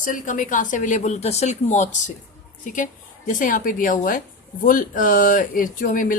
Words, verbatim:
Silk हमें कहाँ से अवेलेबल होता है? सिल्क मॉथ से, ठीक है। जैसे यहाँ पे दिया हुआ है वुल जो हमें मिल